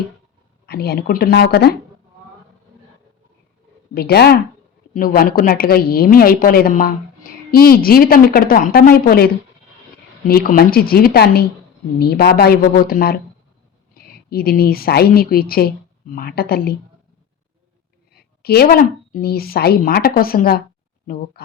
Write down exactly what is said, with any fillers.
అని అనుకుంటున్నావు కదా? బిడ్డా, నువ్వు అనుకున్నట్లుగా ఏమీ అయిపోలేదమ్మా. ఈ జీవితం ఇక్కడితో అంతమైపోలేదు. నీకు మంచి జీవితాన్ని నీ బాబా ఇవ్వబోతున్నారు. ఇది నీ సాయి నీకు ఇచ్చే మాట తల్లి. కేవలం నీ సాయి మాట కోసంగా నువ్వు